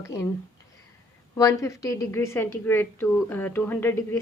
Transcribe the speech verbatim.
in one hundred fifty degree centigrade to uh, two hundred degree